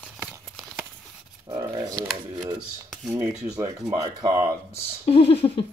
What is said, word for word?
Alright, we're gonna do this. Mewtwo's like my cards.